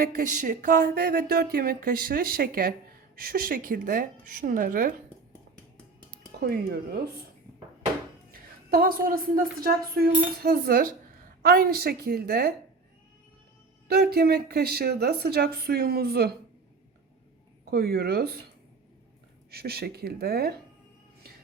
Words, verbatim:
yemek kaşığı kahve ve dört yemek kaşığı şeker. Şu şekilde şunları koyuyoruz. Daha sonrasında sıcak suyumuz hazır. Aynı şekilde dört yemek kaşığı da sıcak suyumuzu koyuyoruz. Şu şekilde.